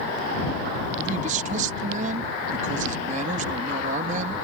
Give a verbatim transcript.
Do you distrust the man because his manners are not our manners?